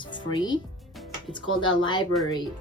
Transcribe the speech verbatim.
free. It's called a library.